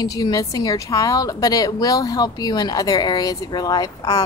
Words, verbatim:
you missing your child, but it will help you in other areas of your life. Um,